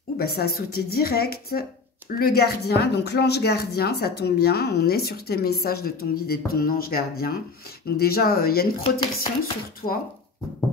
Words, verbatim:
Ouh, bah ça a sauté direct. Le gardien, donc l'ange gardien, ça tombe bien. On est sur tes messages de ton guide et de ton ange gardien. Donc déjà, il euh, y a une protection sur toi.